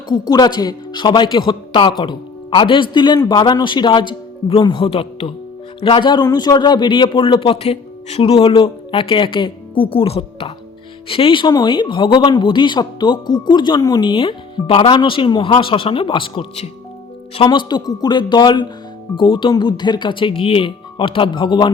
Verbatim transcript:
কুকুর আছে, সবাইকে হত্যা করো। আদেশ দিলেন বারাণসী রাজ ব্রহ্মদত্ত। রাজার অনুচররা বেরিয়ে পড়ল পথে। শুরু হলো একে একে কুকুর হত্যা। সেই সময় ভগবান বোধিসত্ত্ব কুকুর জন্ম নিয়ে বারাণসীর মহাশ্মশানে বাস করছে। সমস্ত কুকুরের দল গৌতম বুদ্ধের কাছে গিয়ে, অর্থাৎ ভগবান